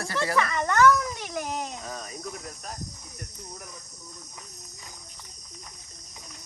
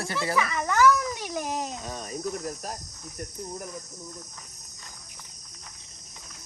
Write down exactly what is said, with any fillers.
చాలా ఉందిలే. ఇంకొకటి తెలుసా, ఈ చెట్టు ఊడలు పట్టుకుని